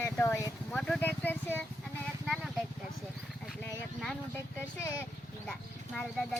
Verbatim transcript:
તો એક મોટું ટ્રેક્ટર છે અને એક નાનું ટ્રેક્ટર છે. એટલે એક નાનું ટ્રેક્ટર છે મારા દાદા